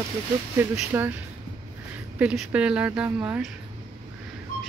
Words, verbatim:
Tatlı peluşlar, peluş berelerden var.